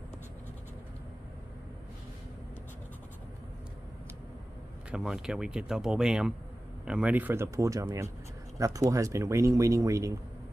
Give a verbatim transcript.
Come on, can we get double bam? I'm ready for the pool jump, man. That pool has been waiting, waiting, waiting.